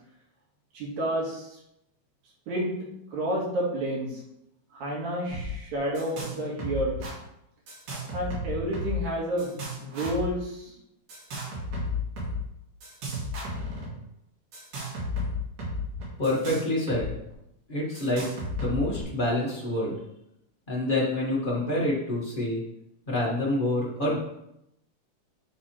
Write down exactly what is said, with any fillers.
Cheetahs sprint across the plains, hyenas shadow the herds, and everything has a roles. Perfectly said. It's like the most balanced world. And then when you compare it to, say, random boar or